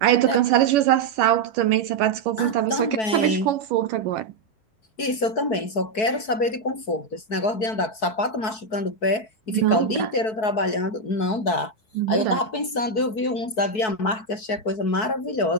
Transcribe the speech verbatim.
Ai, eu tô cansada de usar salto também, sapato Ah, desconfortável. Eu só quero saber de também. conforto agora. Isso, eu também, só quero saber de conforto. Esse negócio de andar com sapato machucando o pé e ficar o Não dia dá. inteiro trabalhando, não dá. Aí Não eu dá. estava pensando, eu vi uns da Via Marte, achei a coisa maravilhosa.